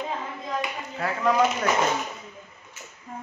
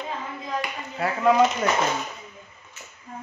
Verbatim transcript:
फेंकना मत लेकिन।